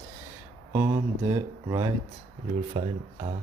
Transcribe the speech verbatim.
On the right you will find a